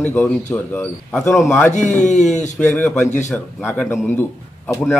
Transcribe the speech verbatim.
గౌరవించేవారు కాదు. అతను మాజీ స్పీకర్గా పనిచేశారు నాకంటే ముందు. అప్పుడు